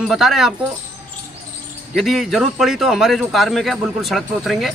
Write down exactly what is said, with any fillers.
हम बता रहे हैं आपको, यदि जरूरत पड़ी तो हमारे जो कार्मिक है बिल्कुल सड़क पर उतरेंगे।